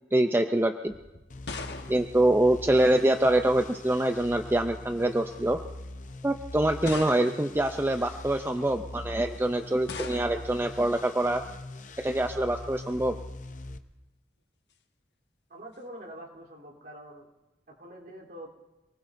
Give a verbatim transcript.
এই চাইছিল আর কি। কিন্তু ও ছেলেরে দিয়া তো আর এটা হইতেছিল না, এই জন্য আর কি আমির খান রে ধরছিল। But তোমার কি মনে হয় এরকম কি আসলে বাস্তবে সম্ভব, মানে একজনের চরিত্র নিয়ে আরেকজনের পড়ালেখা করা, এটা কি আসলে বাস্তবে সম্ভব? আমার তো মনে হয় না বাস্তবে সম্ভব, কারণ এখন যেহেতু